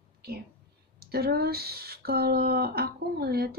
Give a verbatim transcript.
Oke. Terus kalau aku ngeliatnya